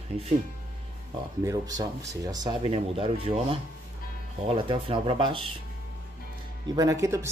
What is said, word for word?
Enfim, ó, a primeira opção, você já sabe, né? Mudar o idioma. Rola até o final para baixo. E vai na quinta opção.